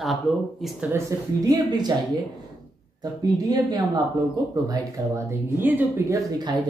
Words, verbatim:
आप लोग इस तरह से पीडीएफ भी चाहिए तो पीडीएफ भी हम आप लोगों को प्रोवाइड करवा देंगे। ये जो पीडीएफ दिखाई